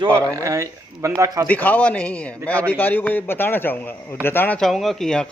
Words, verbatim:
जो बंदा खास दिखावा नहीं है। मैं अधिकारियों को ये बताना चाहूँगा, जताना चाहूँगा कि यहाँ